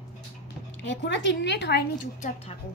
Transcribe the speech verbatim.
এখনো তিন মিনিট হয়নি, চুপচাপ থাকো।